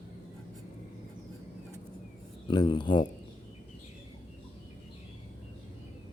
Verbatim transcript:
หนึ่งหก